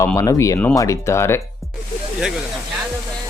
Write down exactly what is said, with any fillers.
ಮನವಿಯನ್ನು ಮಾಡಿದ್ದಾರೆ.